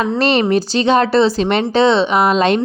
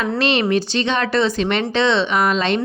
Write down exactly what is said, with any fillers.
అన్నీ మిర్చి ఘాటు, సిమెంట్, లైమ్